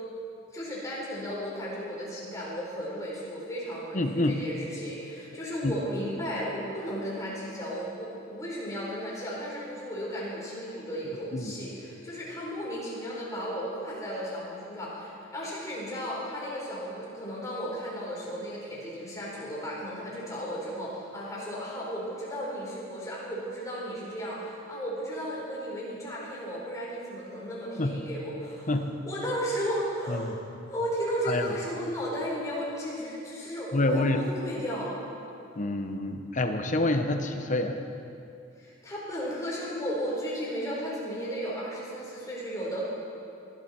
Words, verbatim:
就是单纯的不谈出我的情感，我很委屈，我非常委屈这嗯嗯件事情。就是我嗯明白我不能跟他计较，我我我为什么要跟他计较？但是同时我又感觉我心里堵着一口嗯气，就是他莫名其妙的把我挂在了小红书上，然后甚至你知道他那个小红书，可能当我看到的时候，那个帖子已经删除了吧？可能他去找我之后，啊，他说啊，我不知道你是博士啊，我不知道你是这样啊，我不知道，我以为你诈骗我，不然你怎么可能那么便宜给我？我当时嗯，我我听到这哎呀，个的时候，我脑袋里面我简直就是我也我要崩我也溃掉。嗯，哎，我先问一下，他几岁啊？他本科生，我我具体没知道，他怎么也得有二十三四岁是有的。